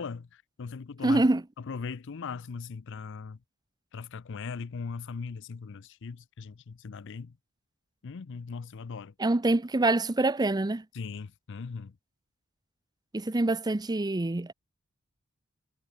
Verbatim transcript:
Então, sempre que eu tô lá, aproveito o máximo, assim, pra, pra ficar com ela e com a família, assim, com os meus tios, que a gente se dá bem. Uhum, nossa, eu adoro. É um tempo que vale super a pena, né? Sim. Uhum. E você tem bastante